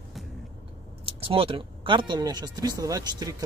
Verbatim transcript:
Смотрим. Карта у меня сейчас триста двадцать четыре